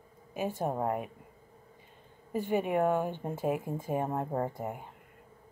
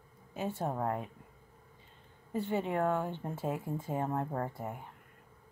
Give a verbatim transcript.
It's alright. This video has been taken today on my birthday.